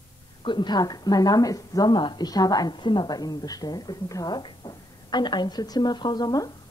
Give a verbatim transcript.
Guten Tag, mein Name ist Sommer. Ich habe ein Zimmer bei Ihnen bestellt. Guten Tag. Ein Einzelzimmer, Frau Sommer?